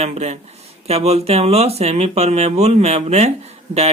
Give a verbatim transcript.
Membrane. क्या बोलते हैं हम लोग? Semi permeable membrane